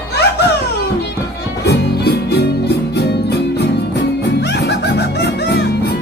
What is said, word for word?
(no speech)